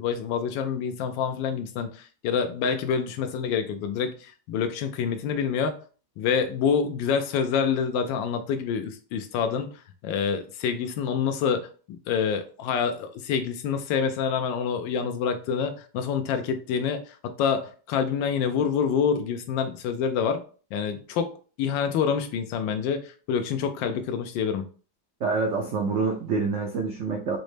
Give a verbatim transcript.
vazgeçer mi bir insan falan filan gibisinden ya da belki böyle düşünmesine de gerek yoktur. Direkt blockchain kıymetini bilmiyor ve bu güzel sözlerle de zaten anlattığı gibi üs üstadın, eee, sevgilisinin onu nasıl, eee, hayat sevgilisini nasıl sevmesine rağmen onu yalnız bıraktığını, nasıl onu terk ettiğini hatta kalbimden yine vur, vur, vur gibisinden sözleri de var. Yani çok ihanete uğramış bir insan bence. Blockchain çok kalbi kırılmış diyebilirim. Ya, evet, aslında bunu derinlemesine düşünmek de